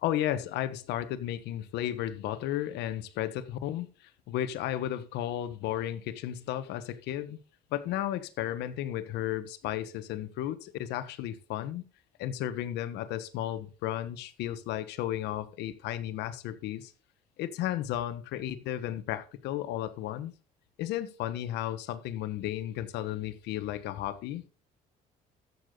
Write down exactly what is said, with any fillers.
Oh, yes, I've started making flavored butter and spreads at home, which I would have called boring kitchen stuff as a kid. But now experimenting with herbs, spices, and fruits is actually fun, and serving them at a small brunch feels like showing off a tiny masterpiece. It's hands on, creative, and practical all at once. Isn't it funny how something mundane can suddenly feel like a hobby?